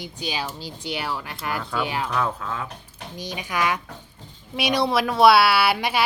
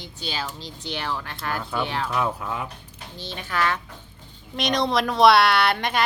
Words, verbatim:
มีเจียวมีเจียวนะคะเจียวข้าวครับนี่นะคะเมนูหวานๆนะคะ